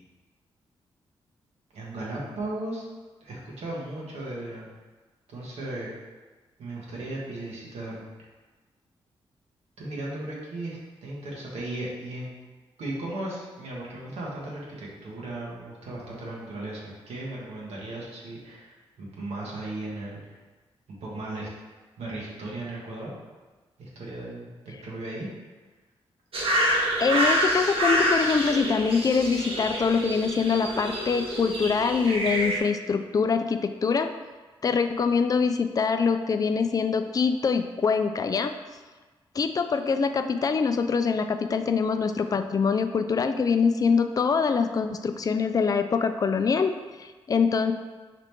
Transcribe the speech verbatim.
en Galápagos he escuchado mucho de... Entonces me gustaría visitar. Estoy mirando por aquí, está interesante. ¿Y, y, en- y cómo es? Mira, porque me gusta bastante la arquitectura, me gusta bastante la naturaleza. ¿Qué me recomendarías así, m- más ahí en el, un poco más la his- ver historia en Ecuador? Historia de, de que vive ahí. En este caso, ponte, por ejemplo, si también quieres visitar todo lo que viene siendo la parte cultural y de infraestructura, arquitectura, te recomiendo visitar lo que viene siendo Quito y Cuenca, ¿ya? Quito porque es la capital y nosotros en la capital tenemos nuestro patrimonio cultural que viene siendo todas las construcciones de la época colonial. Entonces,